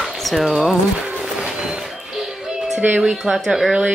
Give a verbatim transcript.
So today we clocked out early.